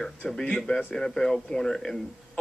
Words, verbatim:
to be the best N F L corner in